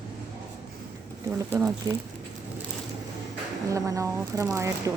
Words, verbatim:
തുളുപ്പ് നോക്കി, നല്ല മനോഹരമായ